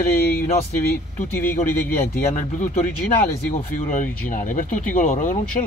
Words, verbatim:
I nostri, tutti i veicoli dei clienti che hanno il Bluetooth originale si configura originale. Per tutti coloro che non ce l'hanno